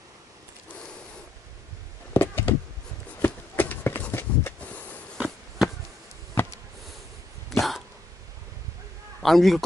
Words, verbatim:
야, 안 움직일